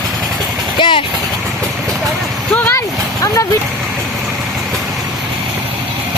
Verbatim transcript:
আমরা